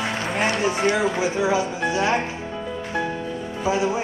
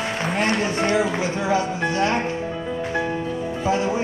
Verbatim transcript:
Amanda's here with her husband, Zach. By the way,